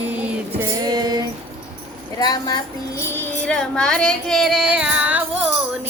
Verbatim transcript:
રામા પીર મારે ઘેરે આવો ને